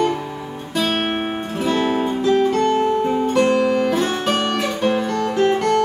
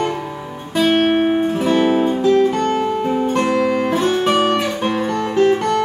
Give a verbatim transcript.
(no speech)